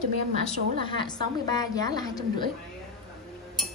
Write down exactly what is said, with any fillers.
Cho em mã số là hạ sáu mươi ba, giá là hai trăm rưỡi.